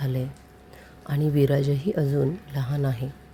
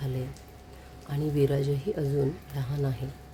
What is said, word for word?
झाले आणि विराजही अजून लहान आहे.